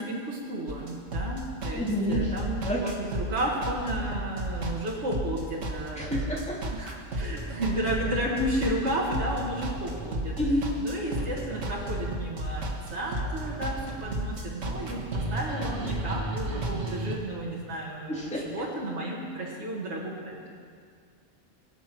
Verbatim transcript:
Відпустила, да? То есть mm-hmm. там в руках он уже попал где-то. Дорогущий рукав, да, он уже попал где-то. Ну и, естественно, проходит мимо официанта, да, подносит ноги, поставил он мне каплю какого-то жирного, не знаю, чего-то на моем красивом дорогом